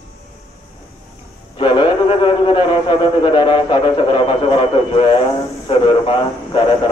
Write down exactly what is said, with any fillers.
Jalan itu ke jalan negara, satu negara, satu segera masuk orang tujuan, Sudirman, ke arah